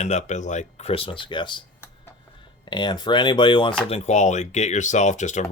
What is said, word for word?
end up as like Christmas gifts. And for anybody who wants something quality, get yourself just a